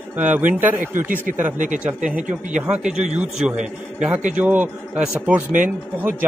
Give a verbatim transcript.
winter activities की तरफ लेके चलते हैं, क्योंकि यहाँ के जो यूथ जो है, यहाँ के जो स्पोर्ट्समैन बहुत